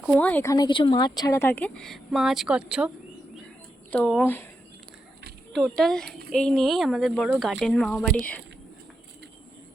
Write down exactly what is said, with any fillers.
কুয়া, এখানে কিছু মাছ ছাড়া থাকে, মাছ, কচ্ছপ। তো টোটাল এই নিয়েই আমাদের বড় গার্ডেন মামাবাড়ির।